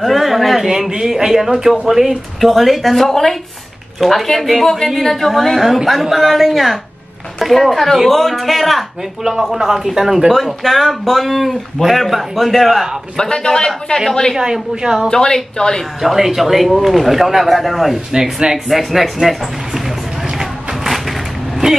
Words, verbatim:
Ano na? Candy. Ay ano, chocolate. Chocolate? Ano? Chocolates. Chocolate candy po, candy na chocolate. Ano, ano pangalan niya? Bonchera. Ngayon po lang ako nakakita ng ganito. Bon na, Bon Herba, Bondera. Basta chocolate po siya, chocolate. Ayan po siya. Chocolate, chocolate. Chocolate, chocolate. Ikaw na, brother Roy. Next, next. Next, next, next.